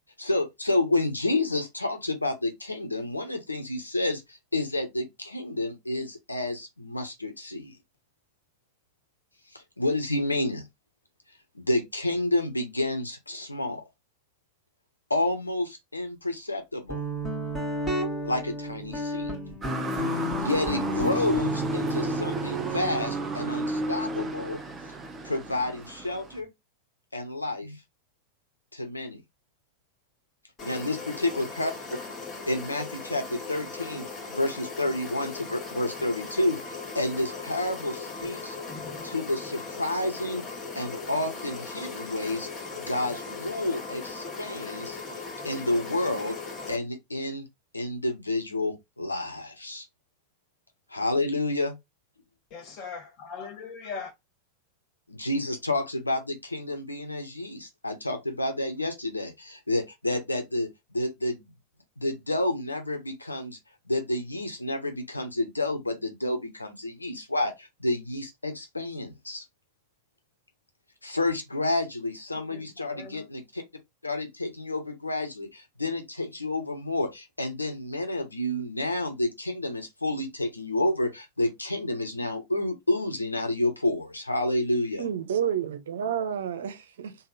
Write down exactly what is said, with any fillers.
So, so when Jesus talks about the kingdom, one of the things he says is that the kingdom is as mustard seed. What is he meaning? The kingdom begins small, almost imperceptible, like a tiny seed. Yet it grows into something vast and unstoppable, providing shelter and life to many. In this particular chapter, in Matthew chapter thirteen, verses thirty-one to verse thirty-two, and this parable speaks to the surprising and often hidden ways God's rule expands in the world and in individual lives. Hallelujah. Yes, sir. Hallelujah. Jesus talks about the kingdom being as yeast. I talked about that yesterday. That that that the the the the dough never becomes that the yeast never becomes a dough, but the dough becomes a yeast. Why? The yeast expands. First, gradually, some of you started getting the kingdom, started taking you over gradually. Then it takes you over more. And then many of you, now the kingdom is fully taking you over. The kingdom is now oo- oozing out of your pores. Hallelujah. Glory to God.